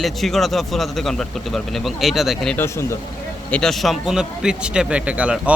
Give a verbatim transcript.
Three-core অথবা ফুল হাতাতে convert করতে পারবেন। এবং এইটা দেখেন, এটাও সুন্দর, এটা সম্পূর্ণ পিচ টাইপের একটা কালার।